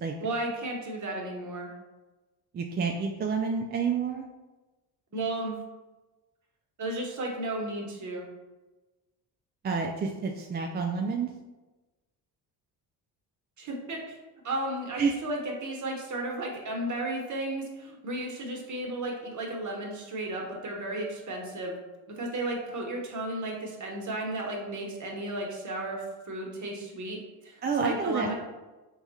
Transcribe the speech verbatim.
Well, Like, I can't do that anymore. you can't eat the lemon anymore? Well, there's just, like, no need to. Uh, just to snack on lemons? Um, I used to, like, get these, like, sort of, like, M-berry things where you should just be able to, like, eat, like, a lemon straight up, but they're very expensive because they, like, coat your tongue in, like, this enzyme that, like, makes any, like, sour food taste sweet. Oh, So, I like, the know lemon that.